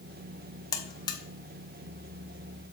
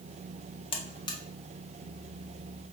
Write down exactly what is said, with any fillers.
(no speech)